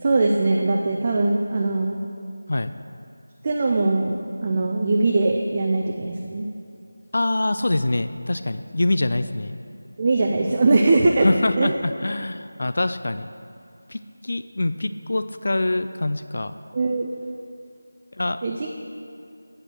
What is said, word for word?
そうですね。だって多分あの、はい、弾くのもあの指でやんないといけないですもんね。ああ、そうですね。確かに。弓じゃないですね。指じゃないですよね。あ、確かに。ピッキ、うん、ピックを使う感じか。うん、あ、えじ